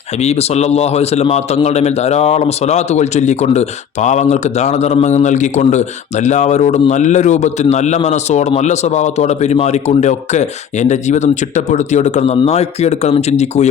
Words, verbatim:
ഹബീബ് സല്ലല്ലാഹു അലൈഹി വസല്ലം തങ്ങളുടെ മേൽ ധാരാളം സ്വലാത്തുകൾ ചൊല്ലിക്കൊണ്ട് പാവങ്ങൾക്ക് ദാനധർമ്മങ്ങൾ നൽകിക്കൊണ്ട് എല്ലാവരോടും നല്ല രൂപത്തിൽ നല്ല മനസ്സോടെ നല്ല സ്വഭാവത്തോടെ പെരുമാറിക്കൊണ്ടൊക്കെ എൻ്റെ ജീവിതം ചിട്ടപ്പെടുത്തിയെടുക്കണം, നന്നാക്കിയെടുക്കണം ചിന്തിക്കുകയും